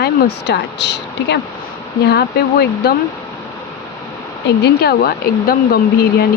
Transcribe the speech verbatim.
मुस्टाच, ठीक है। यहाँ पे वो एकदम एक दिन क्या हुआ, एकदम गंभीर यानी